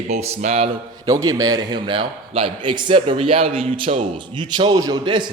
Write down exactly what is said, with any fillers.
both smiling. Don't get mad at him now. Like, accept the reality you chose. You chose your destiny.